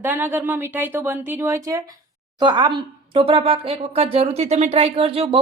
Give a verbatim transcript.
બધાના ઘરમાં મીઠાઈ તો બનતી જ હોય છે, તો આ ટોપરા પાક એક વખત જરૂરથી તમે ટ્રાય કરજો. બહુ